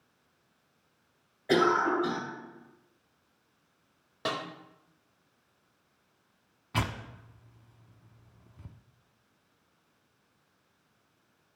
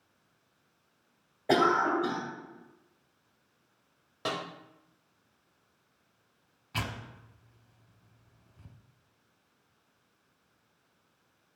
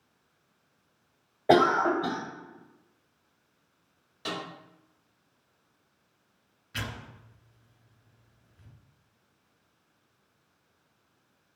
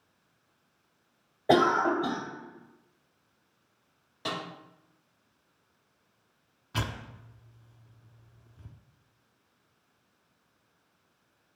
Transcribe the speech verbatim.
(no speech)